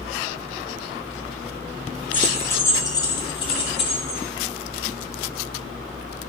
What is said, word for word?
(no speech)